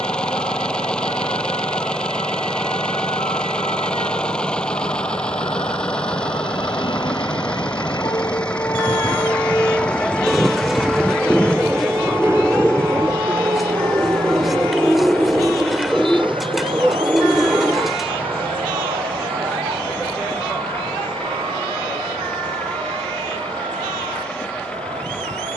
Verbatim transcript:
(no speech)